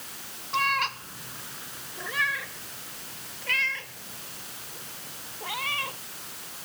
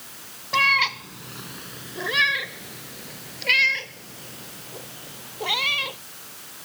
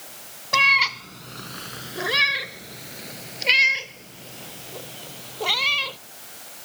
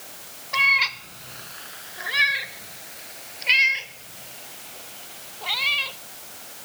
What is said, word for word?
(no speech)